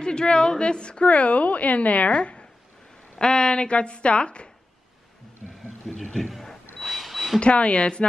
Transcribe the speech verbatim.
To drill this screw in there, and it got stuck. What did you do? I'm telling you, it's not